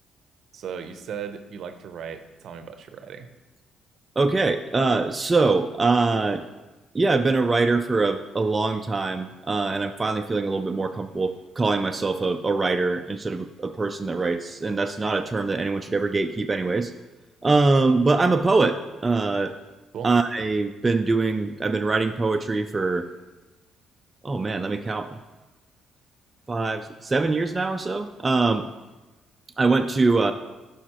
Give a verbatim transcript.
So you said you like to write. Tell me about your writing. Okay, uh, so uh, yeah, I've been a writer for a, a long time, uh, and I'm finally feeling a little bit more comfortable calling myself a, a writer instead of a, a person that writes, and that's not a term that anyone should ever gatekeep, anyways. Um, but I'm a poet. Uh, Cool. I've been doing, I've been writing poetry for, oh man, let me count, five, seven years now or so. Um, I went to uh,